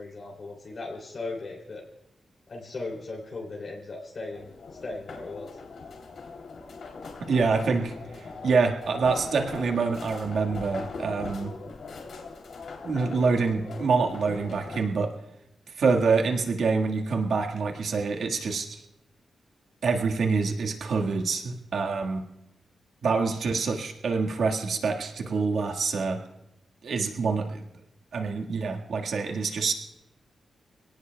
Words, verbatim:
for example, obviously that was so big that, and so so cool that it ended up staying staying where it was. Yeah, I think, yeah, that's definitely a moment I remember. Um, loading, well, not loading back in, but further into the game when you come back and, like you say, it's just everything is is covered. Um, that was just such an impressive spectacle. That uh, is one. I mean, yeah, like I say, it is just